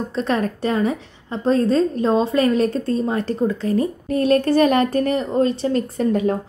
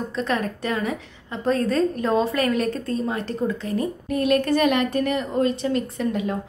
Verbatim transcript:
ഒക്കെ കറക്റ്റാണ്. അപ്പോൾ ഇത് ലോ ഫ്ലെയിമിലേക്ക് തീ മാറ്റി കൊടുക്കുക. ഇനി ഇതിലേക്ക് ജലാറ്റിന് ഒഴിച്ച മിക്സ് ഉണ്ടല്ലോ